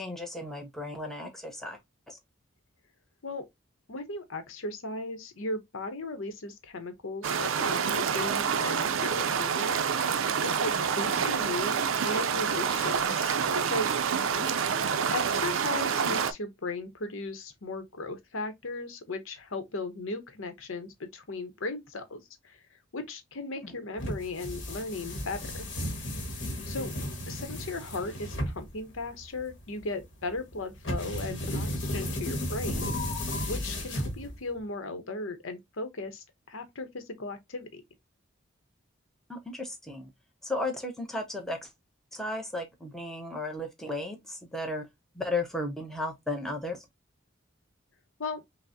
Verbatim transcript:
changes in my brain when I exercise. Well, when you exercise, your body releases chemicals that can like boost your mood and reduce stress. So exercise makes your brain produce more growth factors, which help build new connections between brain cells, which can make your memory and learning better. So, since your heart is pumping faster, you get better blood flow and oxygen to your brain, which can help you feel more alert and focused after physical activity. Oh, interesting. So, are there certain types of exercise, like running or lifting weights, that are better for brain health than others? Well,